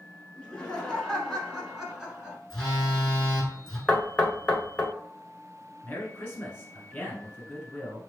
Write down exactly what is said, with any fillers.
Merry Christmas, again with a good will.